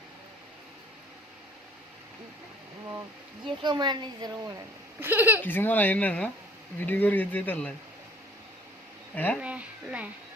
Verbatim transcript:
ये कमाने जरा बोला किसी माना ये ना वीडियो को रियते तरला है हैं नहीं नहीं